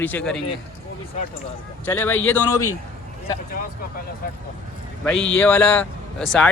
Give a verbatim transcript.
नीचे करेंगे वो भी साठ हज़ार का। चले भाई ये दोनों भी पचास का, पहले साठ का। भाई ये वाला साठ